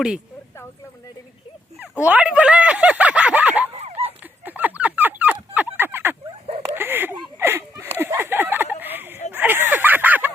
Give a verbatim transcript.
ஓடி போல